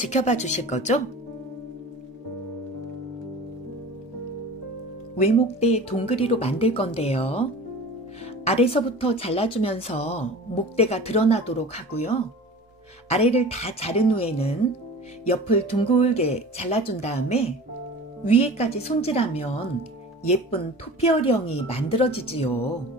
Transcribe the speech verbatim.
지켜봐 주실 거죠? 외목대 동그리로 만들 건데요. 아래서부터 잘라주면서 목대가 드러나도록 하고요. 아래를 다 자른 후에는 옆을 둥글게 잘라준 다음에 위에까지 손질하면 예쁜 토피어령이 만들어지지요.